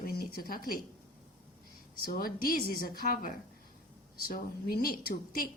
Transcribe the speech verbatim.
we need to calculate. So this is a cover. So we need to take